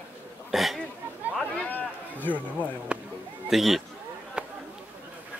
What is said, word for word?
Йо, немає. Такі.